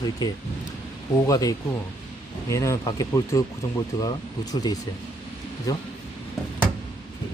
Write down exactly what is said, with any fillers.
이렇게 보호가 되어 있고, 얘는 밖에 볼트, 고정 볼트가 노출되어 있어요. 그죠?